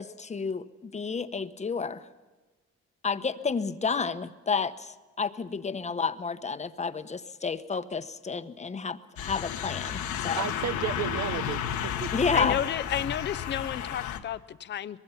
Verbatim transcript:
is to be a doer. I get things done, but I could be getting a lot more done if I would just stay focused and, and have, have a plan. So I said get with Melody. Yeah. I noticed, I noticed no one talked about the time